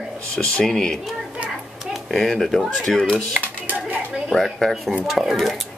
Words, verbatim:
Sassini. And a Don't Steal This rack pack from Target.